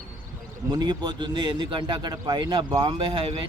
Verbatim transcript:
మునిగిపోతుంది. ఎందుకంటే అక్కడ పైన బాంబే హైవే